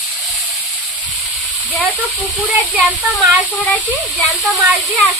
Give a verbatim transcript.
যেহেতু পুকুরে জ্যান্ত মাছ ধরেছি, জ্যান্ত মাছ দিয়ে